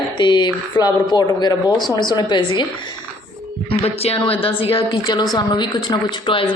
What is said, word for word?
ਤੇ flower pot ਵਗੈਰਾ ਬਹੁਤ ਸੋਹਣੇ ਸੋਹਣੇ ਪਏ ਸੀਗੇ। ਬੱਚਿਆਂ ਨੂੰ ਇੱਦਾਂ ਸੀਗਾ ਕਿ ਚਲੋ ਸਾਨੂੰ ਵੀ ਕੁਛ ਨਾ ਕੁਛ ਟੋਇਜ਼